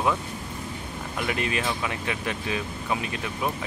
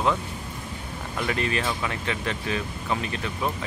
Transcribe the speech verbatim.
Already we have connected that uh, communicator probe.